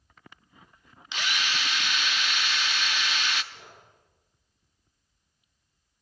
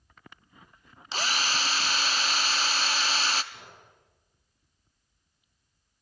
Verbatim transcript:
(no speech)